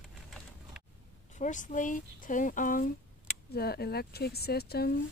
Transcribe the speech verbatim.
Firstly, turn on the electric system.